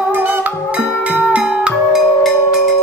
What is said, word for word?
(no speech)